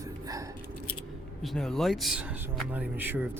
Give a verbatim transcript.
There's no lights, so I'm not even sure if